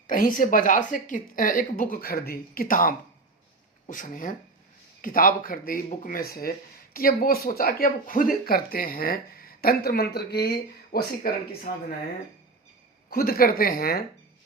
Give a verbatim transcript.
कहीं से बाज़ार से एक बुक खरीदी, किताब, उसने किताब खरीदी बुक में से कि अब वो सोचा कि अब खुद करते हैं तंत्र मंत्र की वशीकरण की साधनाएं, खुद करते हैं